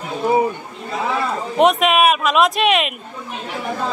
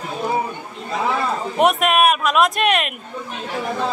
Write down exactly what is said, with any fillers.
ও sir ভালো আছেন?